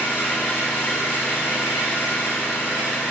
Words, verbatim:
(no speech)